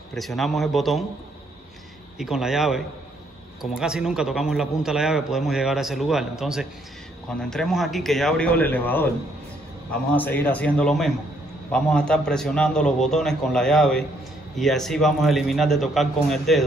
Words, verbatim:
Presionamos el botón y con la llave, como casi nunca tocamos la punta de la llave, podemos llegar a ese lugar. Entonces, cuando entremos aquí, que ya abrió el elevador, vamos a seguir haciendo lo mismo. Vamos a estar presionando los botones con la llave y así vamos a eliminar de tocar con el dedo